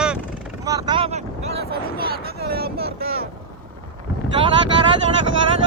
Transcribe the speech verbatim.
ਮਰਦਾ ਮੈਂ ਨਾਲੇ ਸਾਨੂੰ ਮਾਰਦਾ ਨਾਲੇ ਆ ਮਰਦਾ ਜਾਣਾ ਕਰਾਂ ਜਾਣਾ ਅਖਬਾਰਾਂ